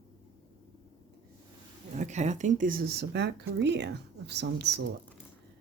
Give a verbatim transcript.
Okay, I think this is about career of some sort.